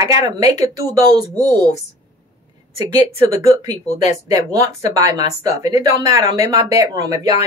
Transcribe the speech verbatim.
I got to make it through those wolves to get to the good people that's, that wants to buy my stuff. And it don't matter. I'm in my bedroom. If y'all